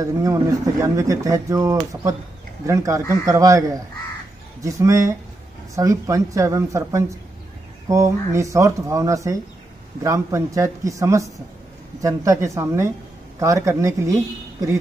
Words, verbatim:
अधिनियम उन्नीस सौ तिरानवे के तहत जो शपथ ग्रहण कार्यक्रम करवाया गया है, जिसमें सभी पंच एवं सरपंच को निस्वार्थ भावना से ग्राम पंचायत की समस्त जनता के सामने कार्य करने के लिए